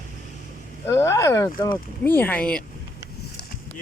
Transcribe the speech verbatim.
เออก็มีให้